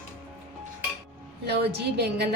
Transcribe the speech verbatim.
ਲਓ ਜੀ ਬੈਂਗਣ